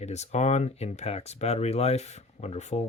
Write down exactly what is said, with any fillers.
It is on, impacts battery life, wonderful.